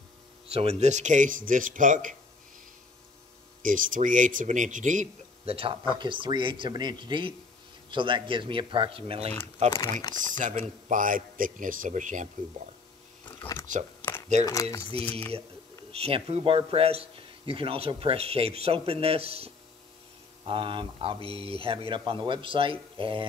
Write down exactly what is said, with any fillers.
So in this case, this puck is three eighths of an inch deep. The top puck is three eighths of an inch deep. So that gives me approximately a point seven five thickness of a shampoo bar. So there is the shampoo bar press. You can also press shave soap in this. Um, I'll be having it up on the website. And